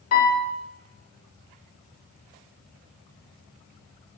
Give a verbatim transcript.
(no speech)